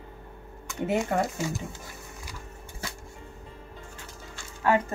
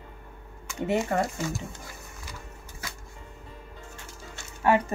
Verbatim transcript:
ఇదే colour painting.